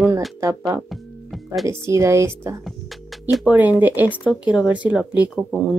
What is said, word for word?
una tapa parecida a esta, y por ende esto quiero ver si lo aplico con un